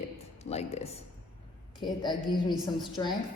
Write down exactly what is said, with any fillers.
like this. Okay, that gives me some strength.